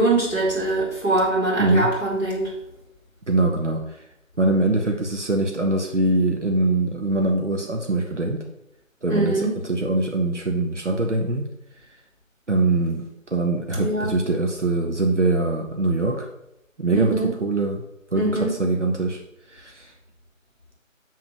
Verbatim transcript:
Städte vor, wenn man an mhm. Japan denkt. Genau, genau. Ich meine, im Endeffekt ist es ja nicht anders wie in, wenn man an den U S A zum Beispiel denkt. Da will man mhm. jetzt natürlich auch nicht an einen schönen Strand da denken. Ähm, sondern halt ja. natürlich der erste Sinn wäre ja New York. Megametropole, Wolkenkratzer, mhm. gigantisch.